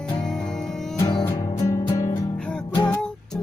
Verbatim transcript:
(no speech)